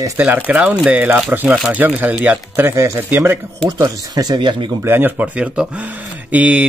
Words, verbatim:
Stellar Crown de la próxima expansión que sale el día trece de septiembre, que justo ese día es mi cumpleaños, por cierto. Y